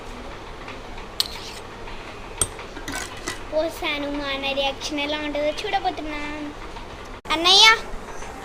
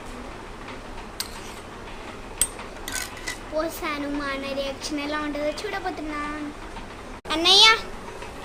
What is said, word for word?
పోసాను. మా అన్న రియాక్షన్ ఎలా ఉంటుందో చూడబోతున్నా. అన్నయ్య